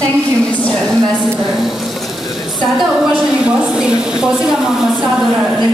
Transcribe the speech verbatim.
Thank you, Mister Ambassador. Sada, uvaženi gosti, pozivam ambasadora